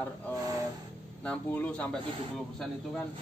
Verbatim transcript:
uh, enam puluh sampai tujuh puluh persen itu kan